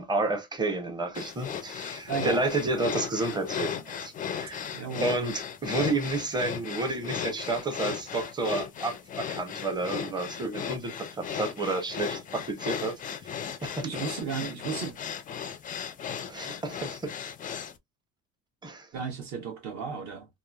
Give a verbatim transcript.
R F K in den Nachrichten. Der leitet ja dort das Gesundheitswesen. Und wurde ihm nicht sein, wurde ihm nicht sein Status als Doktor aberkannt, weil er irgendwas, irgendeinen Unsinn verklappt hat oder schlecht praktiziert hat. Ich wusste gar nicht, ich wusste gar nicht, dass der Doktor war, oder?